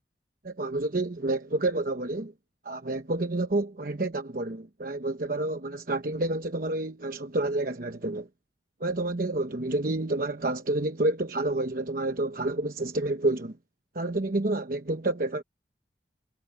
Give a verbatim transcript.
দেখো আমি যদি ম্যাকবুকের কথা বলি, ম্যাকবুক কিন্তু দেখো অনেকটাই দাম পড়বে, প্রায় বলতে পারো মানে স্টার্টিং টাইম হচ্ছে তোমার ওই আহ, সত্তর হাজারের কাছাকাছি পড়বে। এবার তোমাকে দেখো, তুমি যদি তোমার কাজটা যদি খুব একটু ভালো হয়, যেটা তোমার হয়তো ভালো কোনো সিস্টেমের প্রয়োজন, তাহলে তুমি কিন্তু না ম্যাকবুকটা প্রেফার